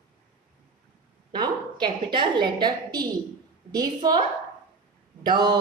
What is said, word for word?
Now capital letter D. D for dog.